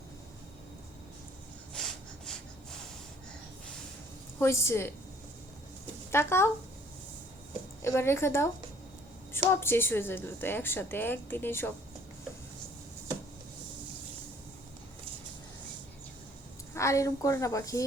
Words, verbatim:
হয়েছে, তাকাও, এবার রেখে দাও। সব শেষ হয়ে যাবে তো একসাথে, একদিনে সব। আর এরকম করে না পাখি।